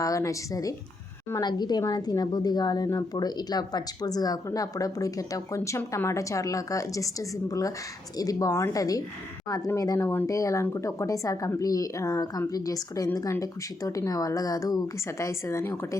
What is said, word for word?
బాగా నచ్చుతుంది. మనకి గిట్ట ఏమైనా తినబుద్ధి కాలేనప్పుడు ఇట్లా పచ్చి పులుసు కాకుండా అప్పుడప్పుడు ఇట్లా కొంచెం టమాటా చారులాగా జస్ట్ సింపుల్గా ఇది బాగుంటుంది. మాత్రం ఏదైనా వంట చేయాలనుకుంటే ఒకటేసారి కంప్లీట్ కంప్లీట్ చేసుకుంటే, ఎందుకంటే ఖుషితోటి నా వల్ల కాదు ఊరికి సతాయిస్తుందని ఒకటే